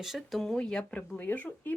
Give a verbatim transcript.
тому я приближу і